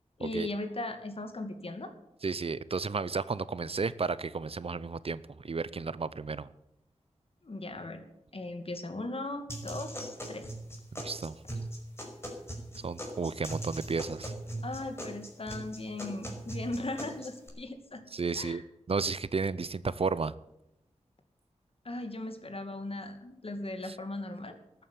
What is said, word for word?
¿Y Ok. ahorita estamos compitiendo? Sí, sí. Entonces me avisas cuando comences para que comencemos al mismo tiempo y ver quién lo arma primero. Ya, a ver. Eh, empiezo en uno, dos, tres. Listo. Son, uy, qué montón de piezas. Ay, pero están bien, bien raras las piezas. Sí, sí. No, si es que tienen distinta forma. Ay, yo me esperaba una, las de la forma normal.